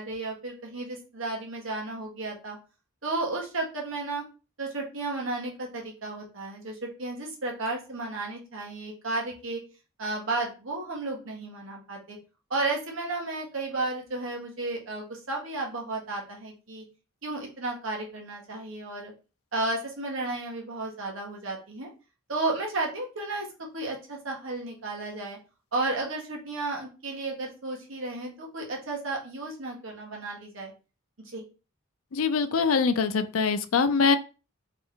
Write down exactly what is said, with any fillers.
या फिर कहीं रिश्तेदारी में जाना हो गया था। तो उस चक्कर में ना जो छुट्टियाँ मनाने का तरीका होता है, जो छुट्टियाँ जिस प्रकार से मनानी चाहिए कार्य के अ, बाद वो हम लोग नहीं मना पाते। और ऐसे में ना मैं कई बार जो है मुझे अ, गुस्सा भी अ, बहुत आता है कि क्यों इतना कार्य करना चाहिए और अ, सच में लड़ाइयाँ भी बहुत ज़्यादा हो जाती हैं। तो मैं चाहती हूँ क्यों ना इसका कोई अच्छा-सा हल निकाला जाए और अगर छुट्टियाँ के लिए अगर सोच ही रहे हैं तो कोई अच्छा-सा योजना क्यों ना बना ली जाए? जी। जी, बिल्कुल हल निकल सकता है इसका। मैं